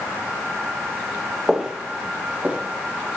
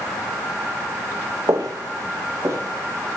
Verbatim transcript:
(no speech)